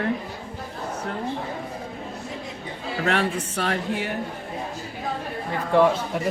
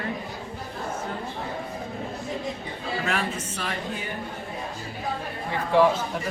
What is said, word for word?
So, around the side here, we've got a